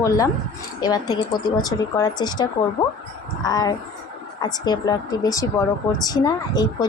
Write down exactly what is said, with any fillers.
বললাম এবার থেকে প্রতি বছরই করার চেষ্টা করব। আর আজকের ব্লগটি বেশি বড় করছি না, এই